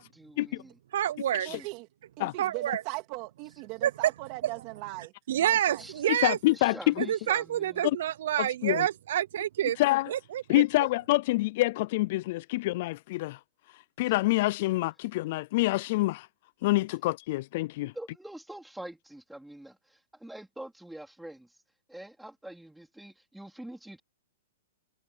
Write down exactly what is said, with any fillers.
doing. Hard work. Ify, Ify, Hard the work. disciple, Ify, the disciple that doesn't lie. Yes, yes. Peter, Peter, the disciple that does not lie. Yes, I take it. Peter, Peter, we're not in the ear cutting business. Keep your knife, Peter. Peter, me Ashima, keep your knife. Me Ashima. No need to cut ears. Thank you. No, no, stop fighting, Shamina. And I thought we are friends. Eh? After you be saying, you finish it.